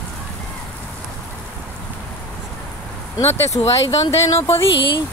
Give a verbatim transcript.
No te subáis donde no podí.